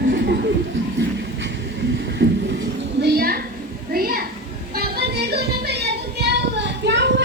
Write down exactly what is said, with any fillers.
भैया भैया पापा देखो ना भैया को क्या हुआ क्या हुआ